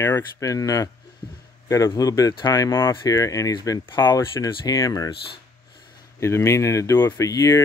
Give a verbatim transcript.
Eric's been uh, got a little bit of time off here, and he's been polishing his hammers. He's been meaning to do it for years.